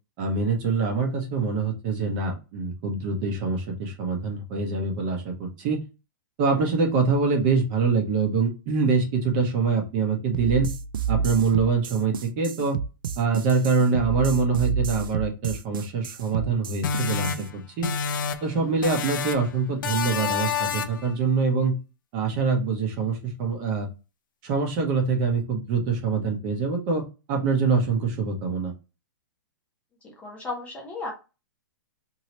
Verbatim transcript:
আ মেনে চললে আমার কাছেও মনে হচ্ছে যে না, উম খুব দ্রুত এই সমস্যাটির সমাধান হয়ে যাবে বলে আশা করছি। তো আপনার সাথে কথা বলে বেশ ভালো লাগলো এবং বেশ কিছুটা সময় আপনি আমাকে দিলেন আপনার মূল্যবান সময় থেকে। তো আ যার কারণে আমারও মনে হয় যে না, আমারও একটা সমস্যার সমাধান হয়েছে বলে আশা করছি। তো সব মিলিয়ে আপনাকে অসংখ্য ধন্যবাদ আমার সাথে থাকার জন্য এবং আশা রাখবো যে সমস্যার সম আ সমস্যাগুলো থেকে আমি খুব দ্রুত সমাধান পেয়ে যাবো। তো আপনার জন্য অসংখ্য শুভকামনা। জি, কোনো সমস্যা নেই। আপ